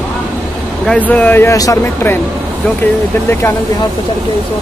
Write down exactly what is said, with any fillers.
guys ये शर्मिक train जो कि दिल्ली के आनंद विहार से चल के इस